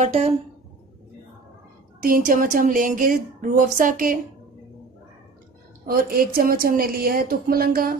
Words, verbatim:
Water, तीन चम्मच हम लेंगे रूह अफ़ज़ा के और एक चम्मच हमने लिया है तुख मलंगा।